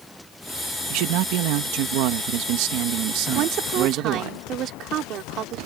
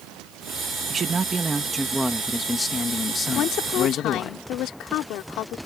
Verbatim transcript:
You should not be allowed to drink water that has been standing in the sun. Once upon a time, there was a cobbler called the